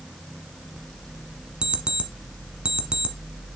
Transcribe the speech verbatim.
(no speech)